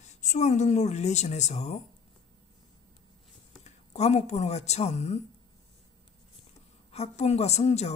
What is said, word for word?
수강 등록 릴레이션에서 과목 번호가 천, 학번과 성적,